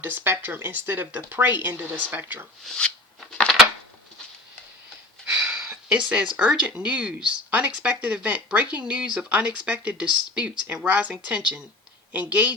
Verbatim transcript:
the spectrum instead of the prey end of the spectrum. It says urgent news, unexpected event, breaking news of unexpected disputes and rising tension. Engage